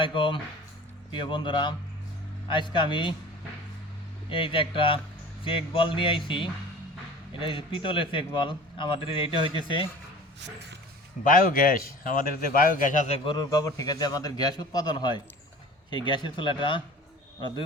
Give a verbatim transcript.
আসসালামাইকুম প্রিয় বন্ধুরা, আজকে আমি এই যে একটা চেক বল নিয়ে আইছি। এটা হচ্ছে পিতলের চেক বল। আমাদের এইটা হইতেছে বায়োগ্যাস। আমাদের যে বায়োগ্যাস আছে, গরুর গোবর থেকে যে আমাদের গ্যাস উৎপাদন হয়, সেই গ্যাসের চুলাটা আমরা দুই